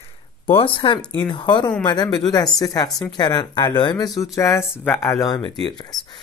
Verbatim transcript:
باز هم اینها رو اومدن به دو دسته تقسیم کردن، علائم زودرس و علائم دیررس.